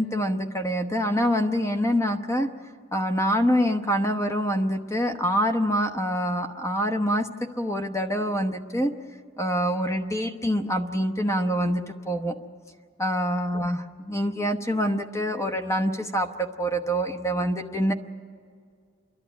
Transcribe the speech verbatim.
இது வந்து கிடையாது. ஆனா வந்து என்னன்னாக்க, அ நானும் என் கணவரும் வந்துட்டு ஆறு மா அ ஆறு மாசத்துக்கு ஒரு தடவ வந்துட்டு, அ ஒரு டேட்டிங் அப்டின்ட்டு நாங்க வந்துட்டு போவோம். ஆ எங்கேயாச்சும் வந்துட்டு ஒரு லஞ்ச் சாப்பிட போறதோ, இல்ல வந்து டின்னர்